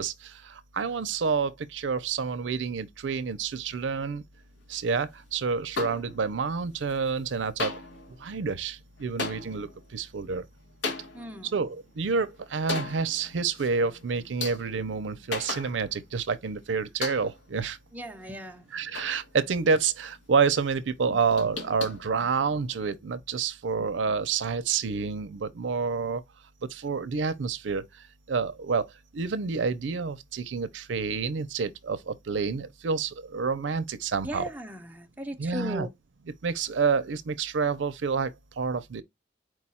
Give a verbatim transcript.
I once saw a picture of someone waiting in a train in Switzerland. Yeah, so surrounded by mountains, and I thought, why does even waiting look peaceful there? Hmm. So Europe uh, has his way of making everyday moment feel cinematic, just like in the fairy tale. Yeah, Yeah, yeah. I think that's why so many people are are drawn to it, not just for uh, sightseeing, but more, but for the atmosphere. Uh, well, even the idea of taking a train instead of a plane feels romantic somehow. Yeah, very Yeah, true. it makes uh, it makes travel feel like part of the